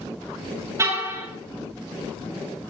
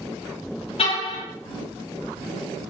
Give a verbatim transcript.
(no speech)